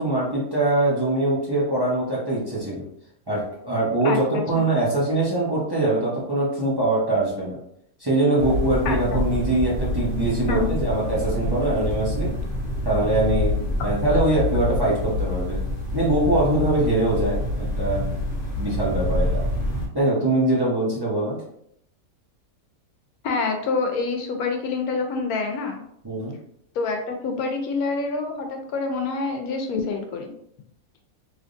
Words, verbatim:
মারপিটটা জমিয়ে উঠিয়ে করার মতো একটা ইচ্ছে ছিল। আর আর ও আচ্ছা আচ্ছা। যতক্ষণ না অ্যাসাসিনেশন করতে যাবে ততক্ষণ ট্রু পাওয়ারটা আসবে না। সেই জন্য গোকু আর কি এরকম নিজেই একটা টিপ দিয়েছিল হ্যাঁ ওকে যে আমাকে অ্যাসাসিন করো অ্যানোনিমাসলি, তাহলে আমি আহ, তাহলে ওই একটু একটা ফাইট করতে পারবে। দিয়ে গোকু অদ্ভুতভাবে হেরেও যায়, একটা বিশাল ব্যাপার এটা। দেখো তুমি যেটা বলছিলে বলো। হ্যাঁ, তো এই সুপারি কিলিংটা যখন দেয় না, হুম। তো একটা সুপারি কিলারেরও হঠাৎ করে মনে হয় যে সুইসাইড করি।